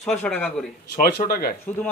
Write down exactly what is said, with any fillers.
ছয়শো টাকা করে। ছয়শো টাকায় শুধু